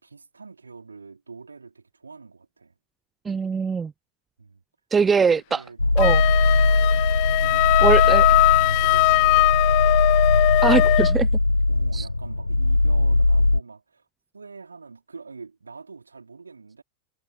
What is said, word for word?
비슷한 계열의 노래를 되게 좋아하는 것 같아. 음. 음. 되게 나 그 어. 원래 아 그래? 어 약간 막 이별하고 막 후회하는 그 아니 나도 잘 모르겠는데